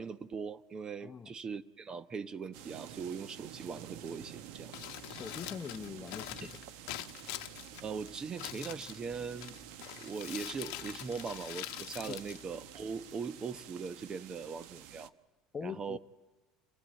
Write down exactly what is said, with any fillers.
用的不多，因为就是电脑配置问题啊，所以我用手机玩的会多一些，这样。手机上面你玩的是什么？呃，我之前前一段时间，我也是也是 M O B A 嘛，我我下了那个欧欧欧服的这边的王者荣耀，然后